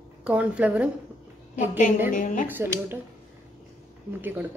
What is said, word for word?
കോൺഫ്ലവറും എഗ്ഗിന്റെ മിക്സറിലോട്ട് മുക്കി കൊടുക്കാം.